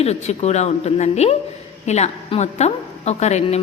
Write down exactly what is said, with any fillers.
రుచి కూడా ఉంటుందండి. ఇలా మొత్తం ఒక రెండు